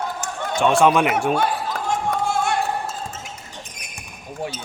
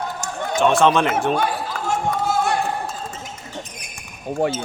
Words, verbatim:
仲有三分零鐘。好波熱。